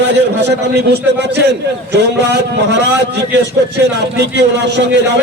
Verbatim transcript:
ভাষাটা আপনি বুঝতে পারছেন? যমরাজ মহারাজ জিজ্ঞেস করছেন আপনি কি ওনার সঙ্গে যাবেন?